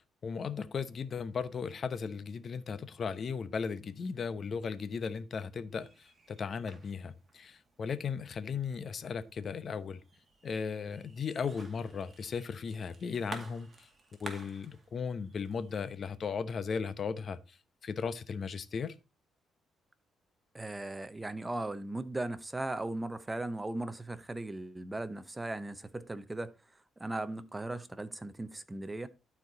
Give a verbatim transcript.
ومقدّر كويس جدًا برضه الحدث الجديد اللي أنت هتدخل عليه، والبلد الجديدة، واللغة الجديدة اللي أنت هتبدأ تتعامل بيها. ولكن خلّيني أسألك كده الأول، آآ دي أول مرّة تسافر فيها بعيد عنهم، وتكون بالمدة اللي هتقعدها زي اللي هتقعدها في دراسة الماجستير؟ آآ يعني آه، المدة نفسها أول مرّة فعلًا، وأول مرّة أسافر خارج البلد نفسها، يعني أنا سافرت قبل كده. أنا من القاهرة، اشتغلت سنتين في إسكندرية.